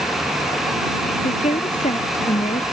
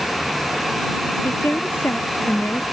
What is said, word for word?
The third stop to the north